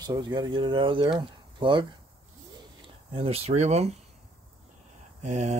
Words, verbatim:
So it's got to get it out of there. Plug. And there's three of them. And